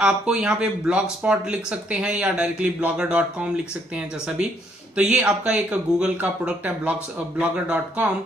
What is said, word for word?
आपको यहाँ पे ब्लॉग स्पॉट लिख सकते हैं या डायरेक्टली ब्लॉगर डॉट कॉम लिख सकते हैं, जैसा भी। तो ये आपका एक गूगल का प्रोडक्ट है ब्लॉग्स ब्लॉगर डॉट कॉम।